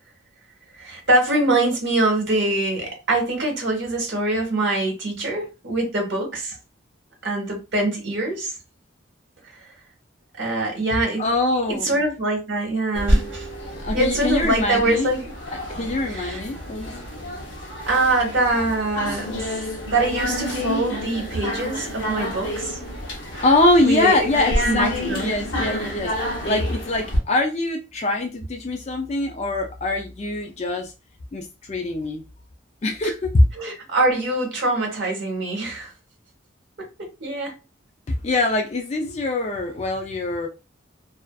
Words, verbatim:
That reminds me of the, I think I told you the story of my teacher with the books and the bent ears. Uh, yeah, it, it's Oh, sort of like that, yeah. Yeah, it's okay. sort Can of you like that remind where it's me? like, Uh, Can you remind me? uh, that, that I used to fold the pages of my books Oh yeah, with, yeah, with exactly. micro. Yes, yeah, yeah, yes. Like it's like, are you trying to teach me something, or are you just mistreating me? Are you traumatizing me? Yeah. Yeah, like is this your, well, your